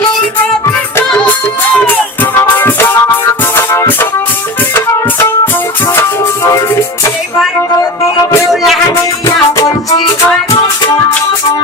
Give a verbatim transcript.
এবার